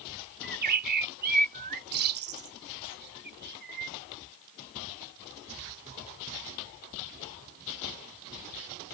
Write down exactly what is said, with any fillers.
(no speech)